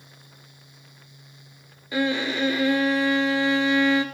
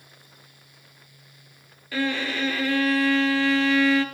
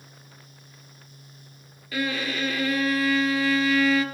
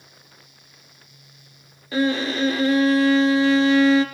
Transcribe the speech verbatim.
Mm-hmm.